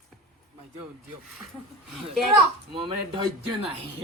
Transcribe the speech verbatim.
মানে ধৈর্য নাই।